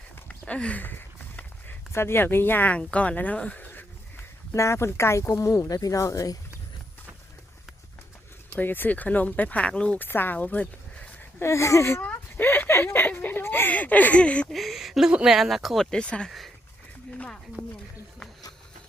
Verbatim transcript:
สัตว์อยากในย่างก่อนแล้วเนาะหน้าเพิ่นไกลกว่าหมู่เลยพี่น้องเอ้ยเพิ่นจะซื้อขนมไปพากลูกสาวเพิ่นลูกในอนาคตได้ซะ